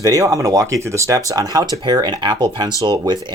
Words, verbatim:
video, I'm going to walk you through the steps on how to pair an Apple Pencil with